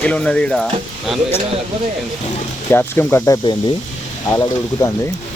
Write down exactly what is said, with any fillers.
chicken ఉన్నది ఇక్కడ capsicum cut అయిపోయింది ఆల్రెడీ ఉడుకుతుంది